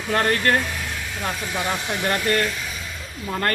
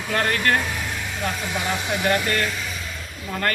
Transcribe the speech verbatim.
খোলা রয়েছে, রাস্তা রাস্তায় বেড়াতে মানাই।